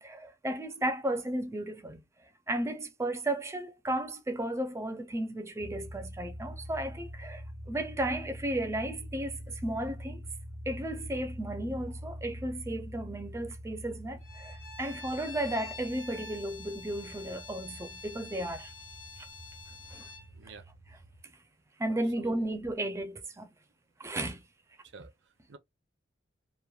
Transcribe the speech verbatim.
that means that person is beautiful. And its perception comes because of all the things which we discussed right now. So I think with time, if we realize these small things, it will save money also, it will save the mental space as well. And followed by that, everybody will look beautiful also, because they are. Yeah. And then we don't So, need to edit stuff. sure. No,